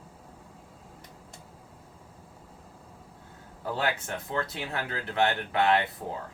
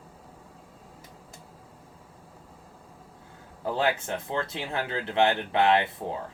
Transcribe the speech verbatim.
Alexa, fourteen hundred divided by four.